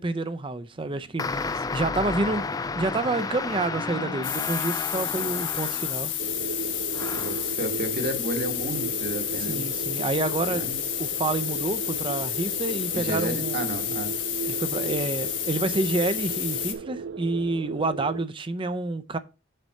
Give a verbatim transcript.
perderam um round, sabe? Acho que já tava vindo, já tava encaminhado a saída dele. Depois disso só foi o ponto final. O pior que ele é bom, ele é um bom rifler até, né? Sim, sim. Aí agora é. o Fallen mudou, foi pra rifler e pegaram... G L? Ah, não. Ah. Ele, foi pra, é, ele vai ser G L e, e rifler, e o A W do time é um...